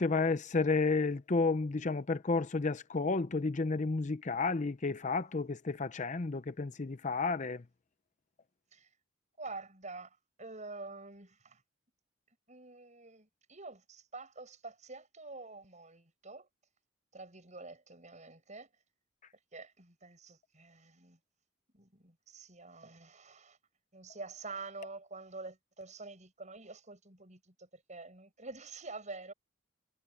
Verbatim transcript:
poteva essere il tuo, diciamo, percorso di ascolto, di generi musicali che hai fatto, che stai facendo, che pensi di fare. Guarda, ehm, mm, io ho spa- ho spaziato molto, tra virgolette ovviamente, perché penso che mm, sia, non sia sano quando le persone dicono io ascolto un po' di tutto perché non credo sia vero.